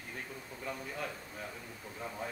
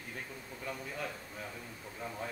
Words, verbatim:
direi con un programma, vabbè, come avevo un programma